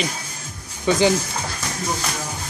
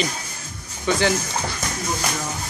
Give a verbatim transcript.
Present.